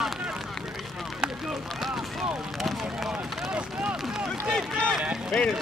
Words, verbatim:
Finish.